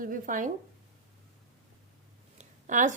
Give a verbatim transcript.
will be fine. As